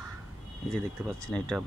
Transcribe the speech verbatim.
এই যে দেখতে পাচ্ছেন এটা